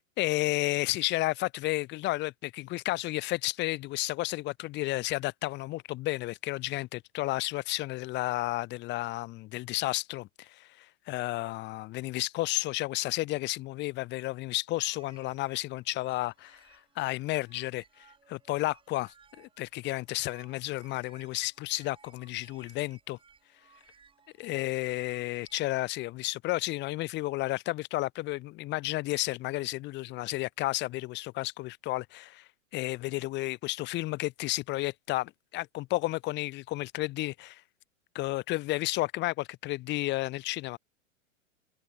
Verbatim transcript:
E sì, c'era infatti, per- no, perché in quel caso gli effetti speciali di questa cosa di quattro D si adattavano molto bene perché logicamente tutta la situazione della- della- del disastro, eh, venivi scosso, c'era questa sedia che si muoveva e venivi scosso quando la nave si cominciava a immergere. Eh, poi l'acqua, eh, perché chiaramente stava nel mezzo del mare, quindi questi spruzzi d'acqua, come dici tu, il vento. E c'era, sì, ho visto, però sì, no, io mi riferivo con la realtà virtuale, proprio immagina di essere magari seduto su una sedia a casa, avere questo casco virtuale e vedere que- questo film che ti si proietta, anche un po' come con il, come il tre D. che- Tu hai visto qualche, mai qualche tre D eh, nel cinema?